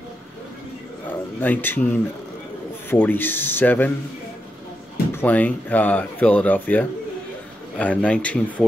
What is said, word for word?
uh, nineteen forty-seven plane, uh, Philadelphia, uh, nineteen forty.